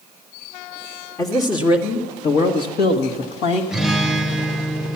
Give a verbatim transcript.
As this is written, the world is filled with the plague